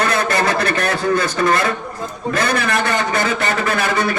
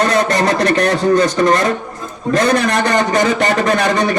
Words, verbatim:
బహుమతిని కైవసం చేసుకున్నవారు బోయిన నాగరాజు గారు, తాటిపైన అరవింద్